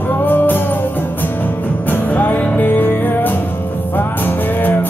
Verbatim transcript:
Oh, find it, find it.